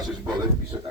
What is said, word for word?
Przecież bolę wpiszę tak.